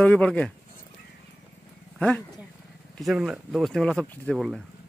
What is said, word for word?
पढ़ के हैं टीचर दोस्ती वाला सब चीज़ें बोल रहे हैं।